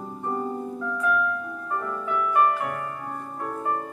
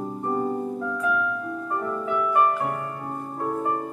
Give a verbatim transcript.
(no speech)